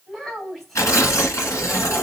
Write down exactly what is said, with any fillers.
Mouse.